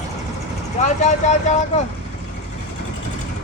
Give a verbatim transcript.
ਚੱਲ ਚੱਲ ਚੱਲ ਚੱਲ